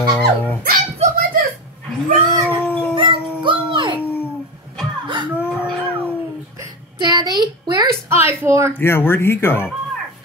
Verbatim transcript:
Oh, that's the witches! Run! They're going! No! Daddy, where's I four? Yeah, where'd he go?